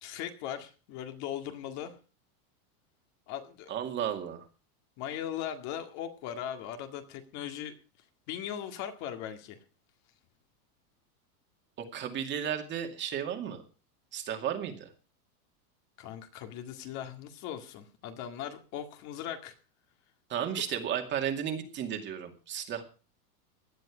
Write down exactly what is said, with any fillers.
Tüfek var. Böyle doldurmalı. At- Allah Allah. Manyalılarda ok var abi. Arada teknoloji bin yıl fark var belki. O kabilelerde şey var mı? Silah var mıydı? Kanka kabilede silah nasıl olsun? Adamlar ok, mızrak. Tamam işte bu Alperende'nin gittiğinde diyorum. Silah.